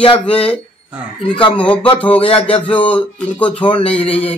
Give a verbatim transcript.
से इनका मोहब्बत हो गया जब से वो इनको छोड़ नहीं रही है।